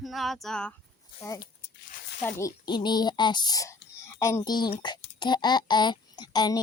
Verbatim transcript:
nada. Sorry, ini S and D T E N